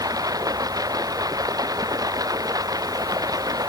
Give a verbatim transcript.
(no speech)